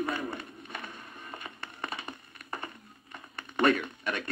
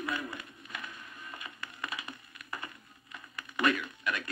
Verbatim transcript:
Right away. Later, at a